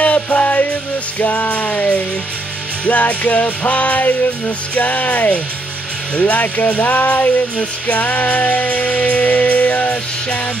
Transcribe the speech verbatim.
A pie in the sky, like a pie in the sky, like an eye in the sky, a sham